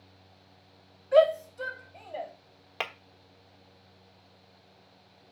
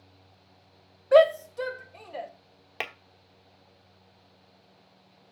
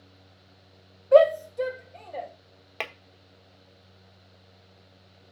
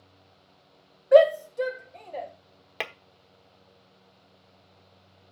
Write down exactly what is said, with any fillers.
Mister Peanut!